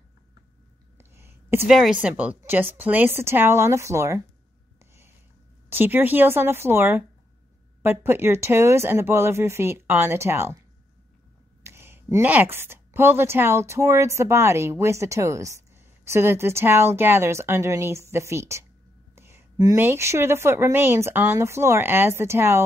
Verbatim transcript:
It's very simple. Just place the towel on the floor. Keep your heels on the floor, but put your toes and the ball of your feet on the towel. Next, pull the towel towards the body with the toes so that the towel gathers underneath the feet. Make sure the foot remains on the floor as the towel